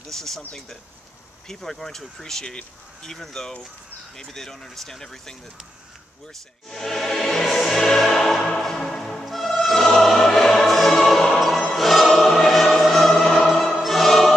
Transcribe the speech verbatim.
This is something that people are going to appreciate, even though maybe they don't understand everything that we're saying.